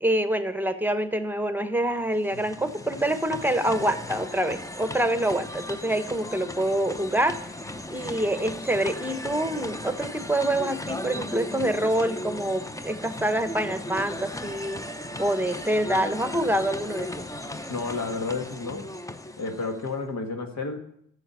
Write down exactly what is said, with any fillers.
Eh, bueno, relativamente nuevo, no es la, la gran cosa, pero un teléfono que lo aguanta otra vez, otra vez lo aguanta. Entonces ahí como que lo puedo jugar y es chévere. Y tú, otro tipo de juegos así, por ejemplo, estos de rol, como estas sagas de Final Fantasy o de Zelda, ¿los has jugado alguno de ellos? No, la verdad es que no. Eh, pero qué bueno que mencionas Zelda.